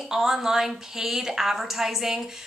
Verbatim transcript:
online paid advertising